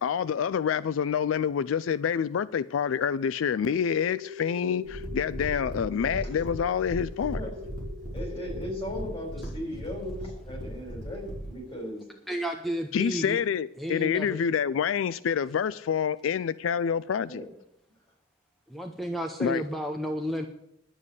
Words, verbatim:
All the other rappers on No Limit was just at Baby's birthday party earlier this year. Me, X, Fiend, goddamn uh, Mac, they was all at his party. It, it, it's all about the C E Os at the end of the day because they got good. He said it he in an interview never... that Wayne spit a verse for him in the Calio project. One thing I say right. about No Limit.